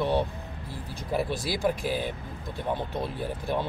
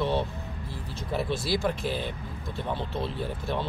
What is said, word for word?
di, di giocare così perché potevamo togliere, potevamo